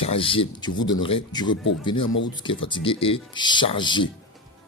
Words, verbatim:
chargé. Je vous donnerai du repos. Venez à moi, vous tous qui êtes fatigués et chargés.